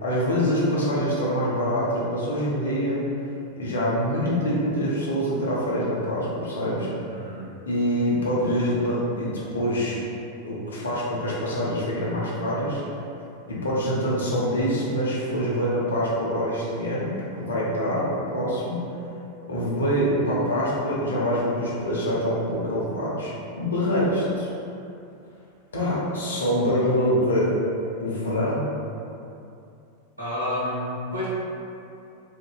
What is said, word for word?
Às vezes as passagens estão mais baratas, mas hoje em dia já há muitas, muitas pessoas a tirar férias na Páscoa, percebes? E podes não- e depois o que faz com que as passagens fiquem mais caras. E podes não ter noção disso, mas se fores ver na Páscoa agora este ano, que vai entrar, o próximo, vê para a Páscoa, já vais ver que os preços já estão um pouco elevados. De resto, pá, sobra-me o quê? O verão. Ahm, pois,